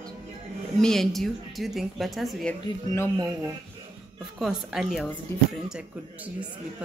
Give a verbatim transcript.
Me and you, do you think? But as we agreed, no more war. Of course, earlier was different. I could use slippers.